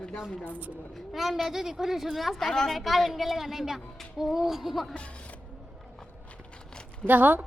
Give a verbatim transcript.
দামি দাম তো বলে না আমি যদি কোনো সময় রাস্তায় কারেন্ট গেলে না আমি ও দেখো